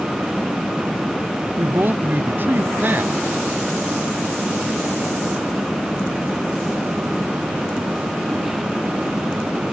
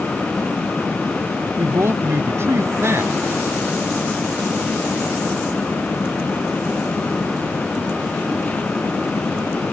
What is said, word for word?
We both knew the truth now.